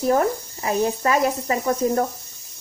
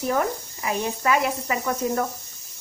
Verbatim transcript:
Ahí está, ya se están cociendo